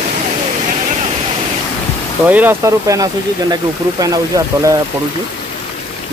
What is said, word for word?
तो यही रास्तारू पैन आसूँ जेनटा कि उपरू पैन आऊँ तले पड़ूँ।